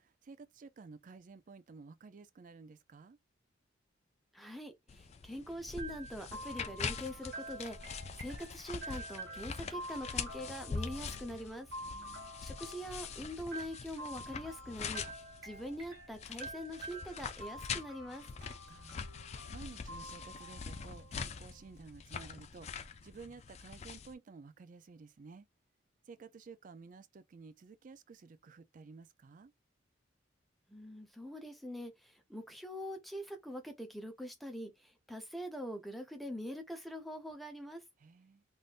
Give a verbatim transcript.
生活習慣の改善ポイントも分かりやすくなるんですか？はい。健康診断とアプリが連携することで、生活習慣と検査結果の関係が見えやすくなります。食事や運動の影響も分かりやすくなり、自分に合った改善のヒントが得やすくなります。毎日の生活データと健康診断がつながると、自分に合った改善ポイントも分かりやすいですね。生活習慣を見直すときに続きやすくする工夫ってありますか？うん、そうですね。目標を小さく分けて記録したり、達成度をグラフで見える化する方法があります。へえ。